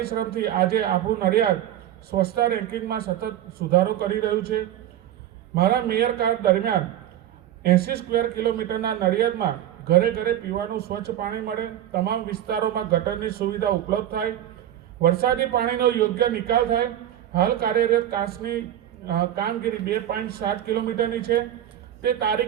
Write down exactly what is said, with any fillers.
પરિશ્રમથી આજે આપણું નડિયાદ સ્વચ્છતા રેન્કિંગમાં સતત સુધારો કરી રહ્યું છે। મારા મેયર કાર્ડ દરમિયાન એંસી સ્ક્વેર કિલોમીટરના નડિયાદમાં ઘરે ઘરે પીવાનું સ્વચ્છ પાણી મળે, તમામ વિસ્તારોમાં ગટરની સુવિધા ઉપલબ્ધ થાય, વરસાદી પાણીનો યોગ્ય નિકાલ થાય। હાલ કાર્યરત કાંસની કામગીરી બે પોઈન્ટ સાત કિલોમીટરની છે, તે તારીખ